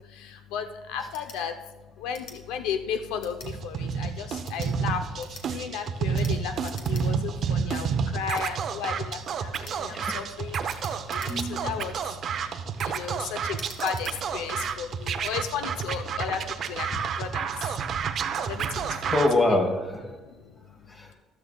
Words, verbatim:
But after that, when when they make fun of me for it, I just I laugh. But during that period when they laugh at me, it wasn't funny. I would cry. And why they laugh at me? I'm suffering. So that was you know such a bad experience for me. But it's funny to other people like my brothers. So everything is fine Oh, to them. wow.